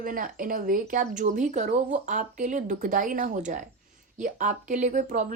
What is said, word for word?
इन अ वे कि आप जो भी करो वो आपके लिए दुखदाई ना हो जाए, ये आपके लिए कोई प्रॉब्लम